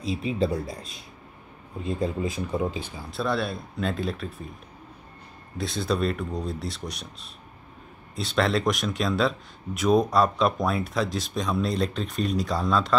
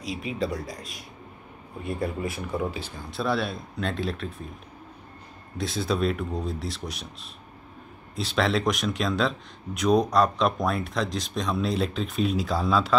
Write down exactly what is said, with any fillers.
E P double dash, और ये calculation करो तो इसका आंसर आ जाएगा, net electric field. This is the way to go with this questions. इस पहले क्वेश्चन के अंदर जो आपका पॉइंट था जिस पे हमने इलेक्ट्रिक फील्ड निकालना था